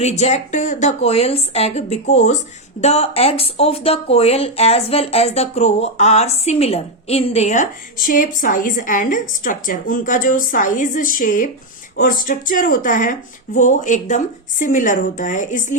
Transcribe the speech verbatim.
reject the quail's egg because the eggs of the quail as well as the crow are similar in their shape, size and structure. उनका जो size, shape और structure होता है वो एकदम similar होता है, इसलिए